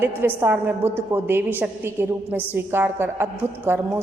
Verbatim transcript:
दलित विस्तार में बुद्ध को देवी शक्ति के रूप में स्वीकार कर अद्भुत कर्मों